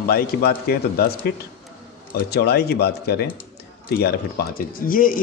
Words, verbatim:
लंबाई की बात करें तो दस फीट और चौड़ाई की बात करें तो ग्यारह फीट पाँच इंच। ये